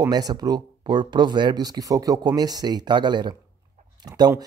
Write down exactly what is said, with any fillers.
começa por, por Provérbios, que foi o que eu comecei, tá, galera? Então,